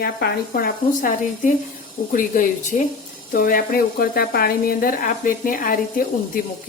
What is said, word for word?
આ પાણી પણ આપણું સારી રીતે ઉકળી ગયું છે. તો હવે આપણે ઉકળતા પાણીની અંદર આ પ્લેટને આ રીતે ઊંધી મૂકી